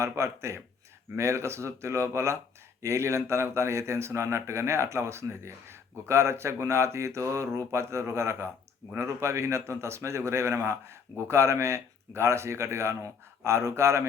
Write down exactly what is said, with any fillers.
మార్పాడితే మేలక సుషుప్తి లోపల ఏలిలను తనకు తాను ఏ తెలుసును అన్నట్టుగానే అట్లా వస్తుంది. ఇది గుకారచ్చ గుణాతీతో రూపాతీత రుగరక గుణరూప విహీనత్వం తస్మై గురేవ నమః. గుకారమే గాఢ చీకటిగాను, ఆ రుకారమే